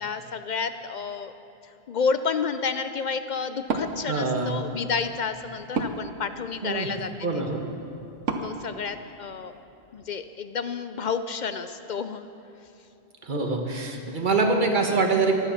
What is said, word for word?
त्या सगळ्यात अ, गोड पण म्हणता येणार किंवा एक अ, दुःखद क्षण असतो हां. विदाईचा असं म्हणतो ना आपण पाठवणी हं. करायला जाते हो ना, हो तेव्हा. ना. तो सगळ्यात अ, म्हणजे एकदम भावूक क्षण असतो. हो, हो. म्हणजे मला पण नाही का असं वाटायचं अरे